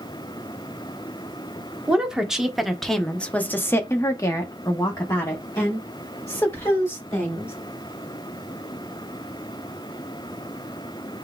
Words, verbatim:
One of her chief entertainments was to sit in her garret or walk about it and suppose things.